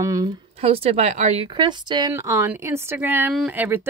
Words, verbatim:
Um, hosted by Are You Kristen on Instagram every